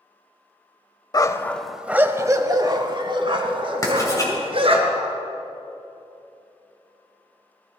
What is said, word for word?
(no speech)